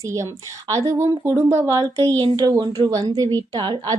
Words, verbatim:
அவசியம். அதுவும் குடும்ப வாழ்க்கை என்ற ஒன்று வந்துவிட்டால்